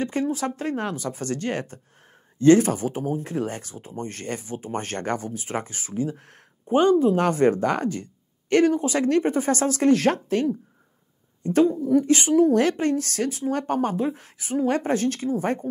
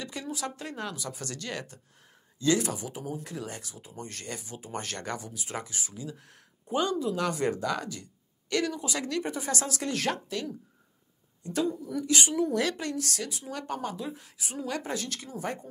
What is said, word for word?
porque ele não sabe treinar, não sabe fazer dieta. E ele fala, vou tomar um Increlex, vou tomar um I G F, vou tomar G H, vou misturar com insulina. Quando, na verdade, ele não consegue nem hipertrofiar as células que ele já tem. Então, isso não é para iniciantes, isso não é para amador, isso não é para gente que não vai